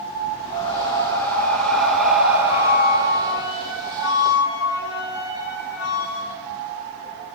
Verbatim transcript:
(no speech)